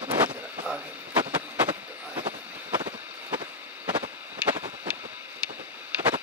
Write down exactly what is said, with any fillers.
आगे